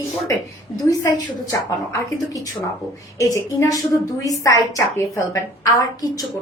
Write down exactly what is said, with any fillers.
করবেন দুই সাইড শুধু চাপানো, আর কিন্তু কিচ্ছু না আপু। এই যে ইনার শুধু দুই সাইড চাপিয়ে ফেলবেন, আর কিচ্ছু